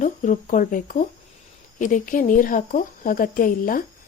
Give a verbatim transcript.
ರುಬ್ಕೊಳ್ಬೇಕು. ಇದಕ್ಕೆ ನೀರು ಹಾಕೋ ಅಗತ್ಯ ಇಲ್ಲ.